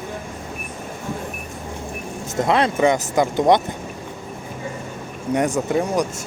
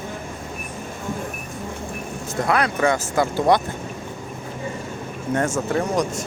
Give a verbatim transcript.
Встигаємо, треба стартувати, не затримуватися.